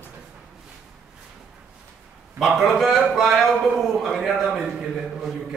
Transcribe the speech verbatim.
മക്കളൊക്കെ പ്രായമാകുമ്പോൾ പോവും. അങ്ങനെയാണ് അമേരിക്കയിലെ യു കെ